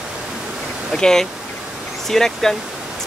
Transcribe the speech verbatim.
Okay, see you next time.